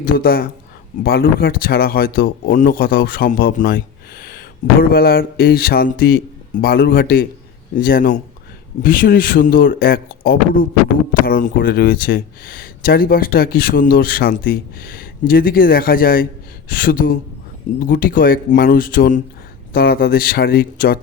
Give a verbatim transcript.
স্নিগ্ধতা বালুরঘাট ছাড়া হয়তো অন্য কোথাও সম্ভব নয়। ভোরবেলার এই শান্তি বালুরঘাটে যেন ভীষণই সুন্দর এক অপরূপ রূপ ধারণ করে রয়েছে। চারিপাশটা কি সুন্দর শান্তি, যেদিকে দেখা যায় শুধু গুটি কয়েক মানুষজন, তারা তাদের শারীরিক চর্চা